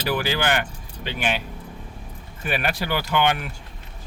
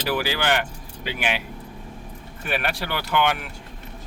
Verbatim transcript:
ดูดิว่าเป็นไงเขื่อนรัชโลธร